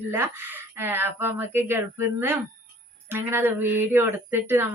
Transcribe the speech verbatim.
ഇല്ല. അപ്പൊ നമുക്ക് ഗൾഫിൽ നിന്ന് അങ്ങനെ അത് വീഡിയോ എടുത്തിട്ട്